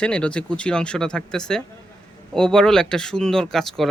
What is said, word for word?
এটা হচ্ছে কুচির অংশটা থাকতেছে। ওভারঅল একটা সুন্দর কাজ করা।